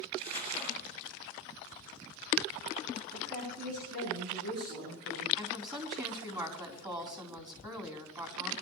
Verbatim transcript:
I have some chance remark let fall some months earlier,